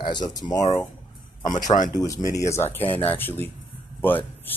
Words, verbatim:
as of tomorrow. I'm going to try and do as many as I can, actually. But